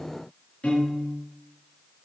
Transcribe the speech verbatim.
(no speech)